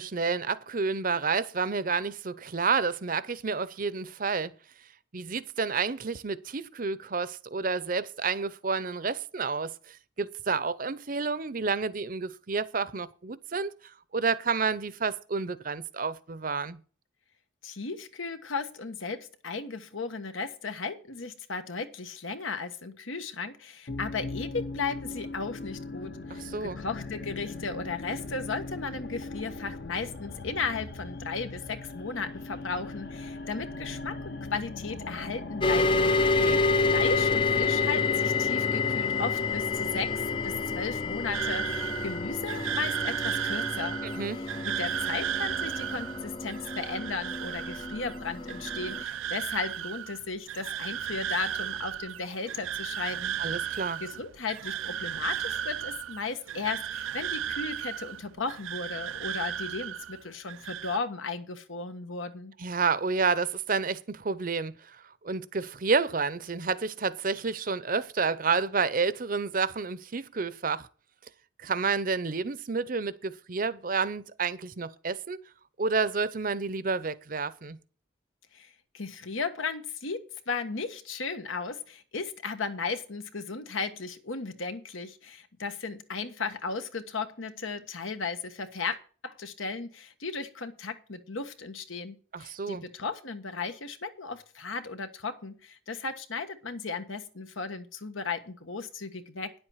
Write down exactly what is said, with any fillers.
schnellen Abkühlen bei Reis war mir gar nicht so klar. Das merke ich mir auf jeden Fall. Wie sieht's denn eigentlich mit Tiefkühlkost oder selbst eingefrorenen Resten aus? Gibt's da auch Empfehlungen, wie lange die im Gefrierfach noch gut sind? Oder kann man die fast unbegrenzt aufbewahren? Tiefkühlkost und selbst eingefrorene Reste halten sich zwar deutlich länger als im Kühlschrank, aber ewig bleiben sie auch nicht gut. Ach so. Gekochte Gerichte oder Reste sollte man im Gefrierfach meistens innerhalb von drei bis sechs Monaten verbrauchen, damit Geschmack und Qualität erhalten bleiben. Fleisch und Fisch halten sich tiefgekühlt oft bis zu sechs bis zwölf Monate, Gemüse meist etwas kürzer. Mhm. Mit der Zeit kann sich die Konsistenz verändern oder Gefrierbrand entstehen. Deshalb lohnt es sich, das Einfrierdatum auf den Behälter zu schreiben. Alles klar. Gesundheitlich problematisch wird es meist erst, wenn die Kühlkette unterbrochen wurde oder die Lebensmittel schon verdorben eingefroren wurden. Ja, oh ja, das ist dann echt ein Problem. Und Gefrierbrand, den hatte ich tatsächlich schon öfter, gerade bei älteren Sachen im Tiefkühlfach. Kann man denn Lebensmittel mit Gefrierbrand eigentlich noch essen oder sollte man die lieber wegwerfen? Gefrierbrand sieht zwar nicht schön aus, ist aber meistens gesundheitlich unbedenklich. Das sind einfach ausgetrocknete, teilweise verfärbte Stellen, die durch Kontakt mit Luft entstehen. Ach Die so. betroffenen Bereiche schmecken oft fad oder trocken, deshalb schneidet man sie am besten vor dem Zubereiten großzügig weg.